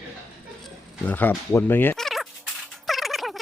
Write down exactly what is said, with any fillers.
นะครับวนไปอย่างเงี้ย